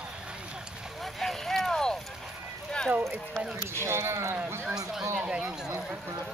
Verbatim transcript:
So it's funny because um,